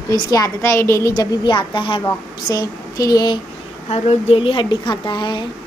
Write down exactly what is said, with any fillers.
तो इसकी आदत है, ये डेली जब भी आता है वॉक से फिर ये हर रोज़ डेली हड्डी खाता है।